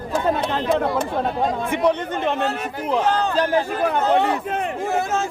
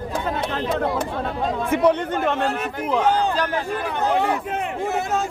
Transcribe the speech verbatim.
Si polisi ndio wamemchukua. Si ameshikwa na polisi.